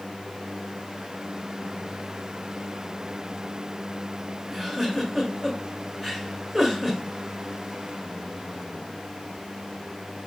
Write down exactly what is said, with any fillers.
(no speech)